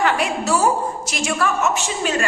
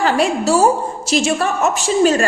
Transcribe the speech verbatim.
हमें दो चीजों का ऑप्शन मिल रहा है।